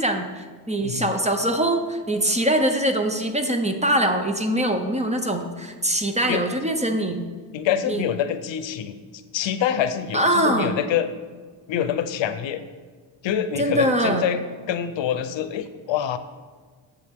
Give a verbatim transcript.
讲你小小时候你期待的这些东西，变成你大了已经没有没有那种期待了，就变成你应该是没有那个激情，期待还是有，啊、就是没有那个没有那么强烈，就是你可能现在更多的是哎哇。